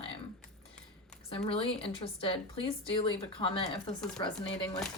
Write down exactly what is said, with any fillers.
time. Because I'm really interested. Please do leave a comment if this is resonating with